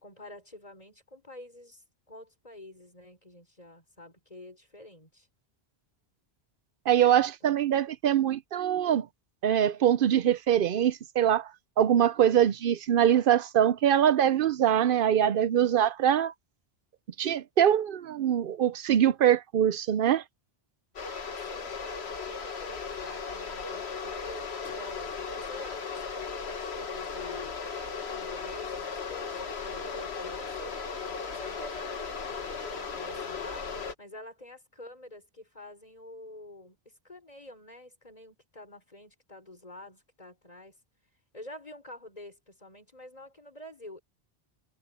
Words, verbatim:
comparativamente com países, com outros países, né? Que a gente já sabe que é diferente. É, e eu acho que também deve ter muito é, ponto de referência, sei lá, alguma coisa de sinalização que ela deve usar, né? A I A deve usar para ter um, um, seguir o percurso, né? Mas ela tem as câmeras que fazem o... escaneiam, né? Escaneiam o que tá na frente, o que tá dos lados, o que tá atrás. Eu já vi um carro desse, pessoalmente, mas não aqui no Brasil.